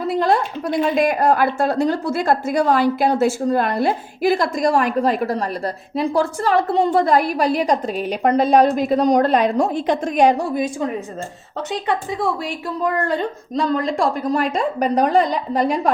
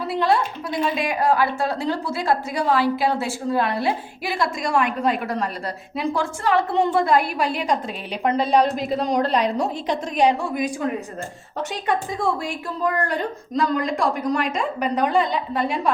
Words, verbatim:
അപ്പോൾ നിങ്ങൾ ഇപ്പോൾ നിങ്ങളുടെ അടുത്ത നിങ്ങൾ പുതിയ കത്രിക വാങ്ങിക്കാൻ ഉദ്ദേശിക്കുന്നതാണെങ്കിൽ ഈ ഒരു കത്രിക വാങ്ങിക്കുന്നതായിക്കോട്ടെ നല്ലത്. ഞാൻ കുറച്ച് നാൾക്ക് മുമ്പ് ഈ വലിയ കത്രികയില്ലേ, പണ്ടെല്ലാവരും ഉപയോഗിക്കുന്ന മോഡലായിരുന്നു, ഈ കത്രികയായിരുന്നു ഉപയോഗിച്ചുകൊണ്ടിരിച്ചത്. പക്ഷേ ഈ കത്രിക ഉപയോഗിക്കുമ്പോഴുള്ളൊരു നമ്മളുടെ ടോപ്പിക്കുമായിട്ട് ബന്ധമുള്ളതല്ല, എന്നാലും ഞാൻ